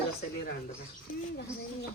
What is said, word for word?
Sali randa.